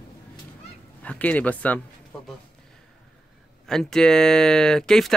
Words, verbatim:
حكيني بسام. تفضل. أنت كيف